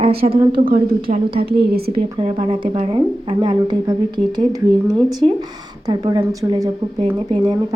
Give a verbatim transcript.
সাধারণত ঘরে দুটি আলু থাকলে এই রেসিপি আপনারা বানাতে পারেন। আমি আলুটা এভাবে কেটে ধুয়ে নিয়েছি। তারপর আমি চলে যাব প্যানে প্যানে আমি